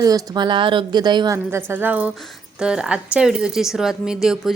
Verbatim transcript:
दिवस तुम्हाला आरोग्यदायी आनंदाचा जावो। तर आजच्या व्हिडिओची सुरुवात मी देवपूजा